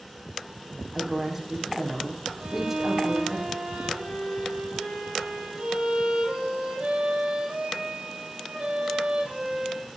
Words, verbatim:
Agora explico which upper